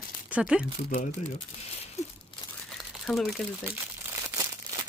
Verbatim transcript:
Це ти? Це да, це я. Але викажи так.